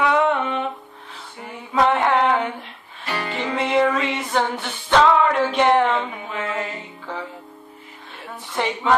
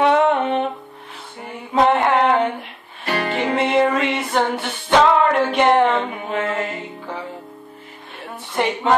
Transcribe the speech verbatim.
Oh, take my hand, give me a reason to start again. Wake up and take my